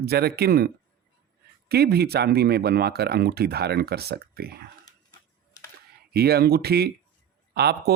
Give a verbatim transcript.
Jerkin की भी चांदी में बनवाकर अंगूठी धारण कर सकते हैं। ये अंगूठी आपको